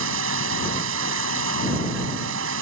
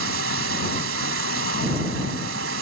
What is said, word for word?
(no speech)